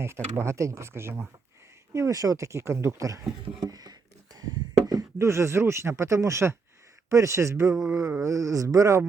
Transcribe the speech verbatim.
Їх так багатенько, скажімо. І вийшов такий кондуктор. Дуже зручно, тому що перший збирав